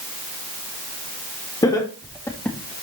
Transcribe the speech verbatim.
(no speech)